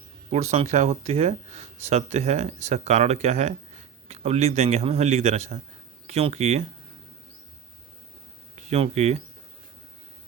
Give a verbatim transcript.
पूर्ण संख्या होती है, सत्य है। इसका कारण क्या है? अब लिख देंगे हम हम लिख देना चाहें क्योंकि क्योंकि